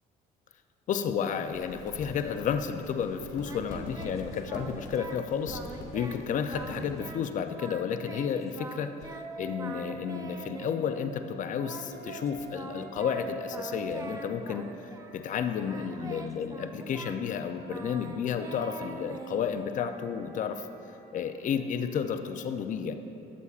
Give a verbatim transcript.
بُص، هو ع يعني هو في حاجات advanced بتبقى بفلوس وأنا ما عنديش يعني ما كانش عندي مشكلة فيها خالص، ويمكن كمان خدت حاجات بفلوس بعد كده، ولكن هي الفكرة إن إن في الأول أنت بتبقى عاوز تشوف ال القواعد الأساسية اللي أنت ممكن تتعلم ال ال الapplication بيها أو البرنامج بيها وتعرف ال القوائم بتاعته وتعرف آآ إيه إيه اللي تقدر توصل له بيه يعني.